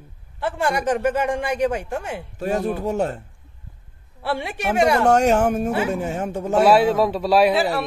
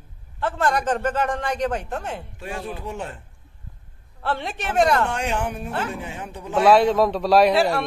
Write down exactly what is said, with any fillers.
हमारा घर बिगाड़ना है भाई तुम्हें तो यह झूठ बोल रहा है हमने क्या मेरा हम तो बुलाए हम तो बुलाए हैं